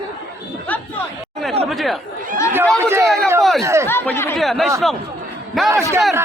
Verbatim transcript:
Kita baca ya? Kita baca ya, boy. Baca baca. Nice long. Namaskar.